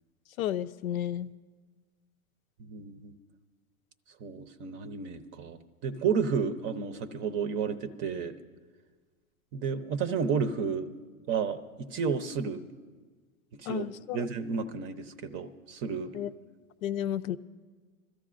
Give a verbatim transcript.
そうですね。うん、そうですね、アニメか。で、ゴルフ、あの、先ほど言われてて、で、私もゴルフは一応する。一応、あ、そう。全然上手くないですけど、する。え全然うまく